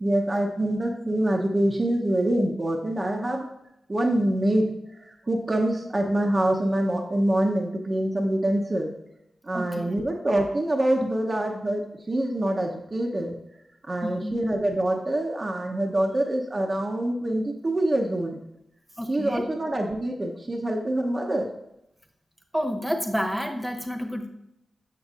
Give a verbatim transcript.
Yes, I think the same education is very important. I have one maid who comes at my house in my mo- in morning to clean some utensils, and we Okay. were talking about her that her she is not educated, and she has a daughter, and her daughter is around twenty-two years old. She is Okay. also not educated. She is helping her mother. Oh, that's bad. That's not a good.